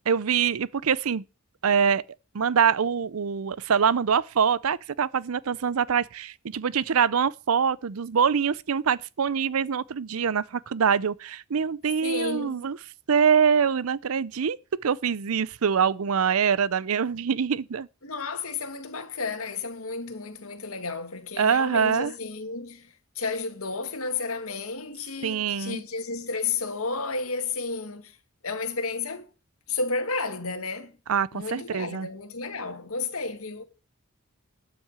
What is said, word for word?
Eu vi, e porque assim, é, mandar, o, o celular mandou a foto, ah, que você estava fazendo há tantos anos atrás. E tipo, eu tinha tirado uma foto dos bolinhos que iam estar disponíveis no outro dia na faculdade. Eu, meu Deus Sim. do céu, eu não acredito que eu fiz isso alguma era da minha vida. Nossa, isso é muito bacana, isso é muito, muito, muito legal, porque realmente, Aham, assim, te ajudou financeiramente, te sim. desestressou e, assim, é uma experiência super válida, né? Ah, com Muito válida, certeza. muito legal. Gostei, viu?